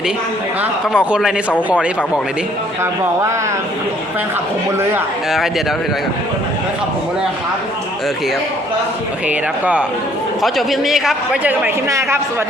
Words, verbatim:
ดิฝากบอกคนอะไรในสองคอนี้ฝากบอกหน่อยดิฝากบอกว่าแฟนขับผมหมดเลยอ่ะเออเดี๋ยวเราไปเลยก่อนแฟนขับผมหมดเลยครับโอเคครับโอเคครับก็ขอจบเพียงนี้ครับไว้เจอกันใหม่คลิปหน้าครับสวัสดี